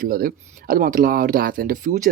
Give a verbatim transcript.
ചെയ്തിട്ടുള്ളത്. അതുമാത്രമല്ല ആ ഒരു താരത്തിൻ്റെ ഫ്യൂച്ചർ